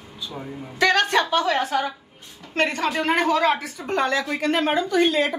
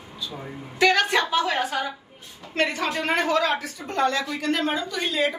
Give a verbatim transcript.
sorry ma'am तेरा स्यापा होया सारा मेरी थां ते उन्होंने होर आर्टिस्ट बुला लिया कोई कहंदे मैडम तुसीं लेट